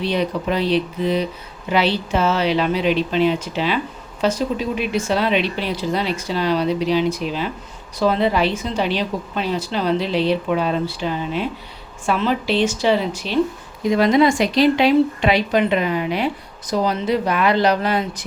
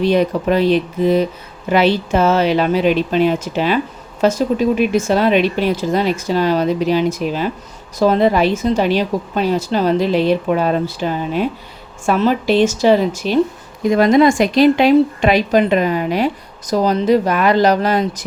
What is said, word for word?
அதுக்கப்புறம் எக்கு ரைத்தா எல்லாமே ரெடி பண்ணி வச்சுட்டேன். ஃபஸ்ட்டு குட்டி குட்டி டிஷ்ஷெல்லாம் ரெடி பண்ணி வச்சுட்டு தான் நெக்ஸ்ட்டு நான் வந்து பிரியாணி செய்வேன். ஸோ வந்து ரைஸும் தனியாக குக் பண்ணி வச்சு நான் வந்து லேயர் போட ஆரம்பிச்சிட்டேன். நான் செம்ம டேஸ்ட்டாக இருந்துச்சு. இது வந்து நான் செகண்ட் டைம் ட்ரை பண்ணுறேன் நான். ஸோ வந்து வேறு லெவலாக இருந்துச்சு.